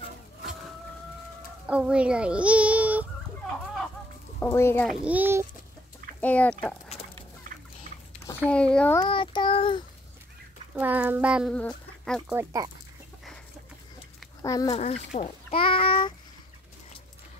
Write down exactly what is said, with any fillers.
お風呂いい。お風呂いい。ヘロと。ヘロと。ワンバンもあこた。ワンもあこた。